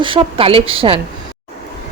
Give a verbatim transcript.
সব কালেকশান।